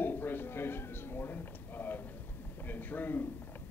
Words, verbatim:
Presentation this morning. Uh, in true